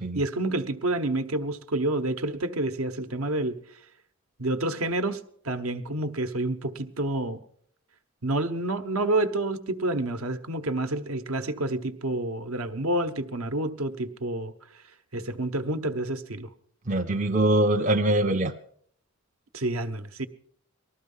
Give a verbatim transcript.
Y es como que el tipo de anime que busco yo. De hecho, ahorita que decías el tema del, de otros géneros, también como que soy un poquito... No, no, no veo de todo tipo de anime, o sea, es como que más el, el clásico así tipo Dragon Ball, tipo Naruto, tipo este, Hunter x Hunter, de ese estilo. El típico anime de pelea. Sí, ándale, sí.